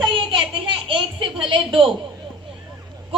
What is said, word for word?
तो ये कहते हैं एक से भले दो।